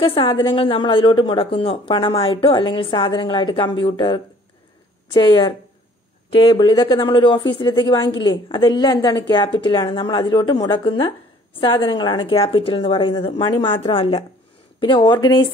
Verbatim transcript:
മിക്ക സാധനങ്ങൾ നമ്മൾ അതിലോട്ട് മുടക്കുന്നു, പണമായിട്ടോ അല്ലെങ്കിൽ സാധനങ്ങളായിട്ട്. കമ്പ്യൂട്ടർ, ചെയർ, ടേബിൾ, ഇതൊക്കെ നമ്മളൊരു ഓഫീസിലത്തേക്ക് വാങ്ങിക്കില്ലേ, അതെല്ലാം എന്താണ്? ക്യാപിറ്റലാണ്. നമ്മൾ അതിലോട്ട് മുടക്കുന്ന സാധനങ്ങളാണ് ക്യാപിറ്റൽ എന്ന് പറയുന്നത്, മണി മാത്രമല്ല. പിന്നെ ഓർഗനൈസ്